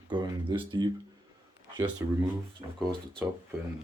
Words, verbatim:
going this deep, just to remove, of course, the top and